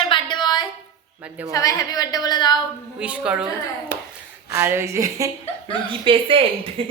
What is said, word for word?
Birthday boy, birthday boy, সবাই happy birthday বলে দাও, উইশ করো। আর ওই যে রুগী পেশেন্ট